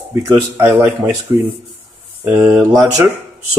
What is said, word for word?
because I like my screen uh, larger. So